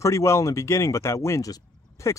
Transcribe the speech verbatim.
pretty well in the beginning, but that wind just